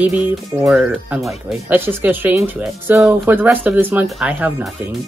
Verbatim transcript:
Maybe or unlikely. Let's just go straight into it. So for the rest of this month, I have nothing.